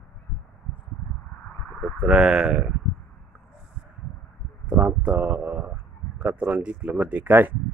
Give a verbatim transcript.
près trente à quatre-vingt-dix kilomètres d'écaille.